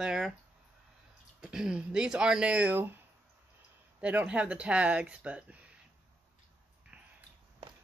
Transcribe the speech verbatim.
there. These are new. They don't have the tags, but